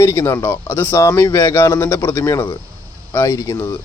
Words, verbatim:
ഇരിക്കുന്നുണ്ടോ? അത് സ്വാമി വിവേകാനന്ദൻ്റെ പ്രതിമയാണത് ആയിരിക്കുന്നത്.